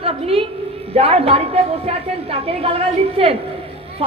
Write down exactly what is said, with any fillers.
আপনি যার বাড়িতে বসে আছেন তাকে গালাগাল দিচ্ছেন।